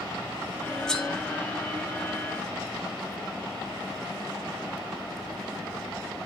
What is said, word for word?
(no speech)